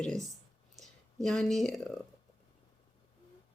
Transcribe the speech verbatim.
Yani